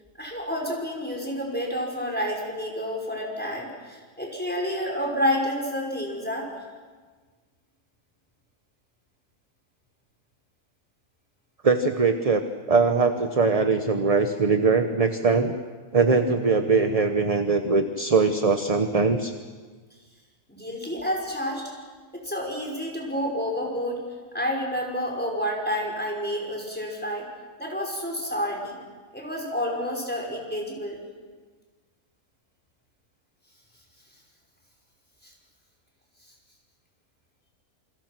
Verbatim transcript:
I have also been using a bit of a rice vinegar for a tang. It really uh, brightens the things up. That's a great tip. I'll have to try adding some rice vinegar next time. I tend to be a bit heavy-handed with soy sauce sometimes. Guilty as charged. It's so easy to go overboard. I remember uh, one time I made a stir fry that was so salty. It was almost uh, illegible.